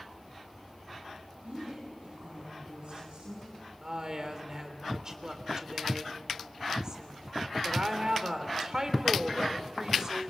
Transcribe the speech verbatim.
I haven't had much luck today, but I have a tight hold on free service.